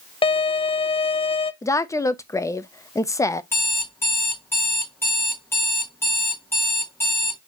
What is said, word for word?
The doctor looked grave and said,